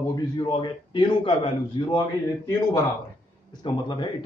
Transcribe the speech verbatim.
वो भी जीरो आ गए, तीनों का वैल्यू जीरो आ गई, तीनों बराबर है। इसका मतलब है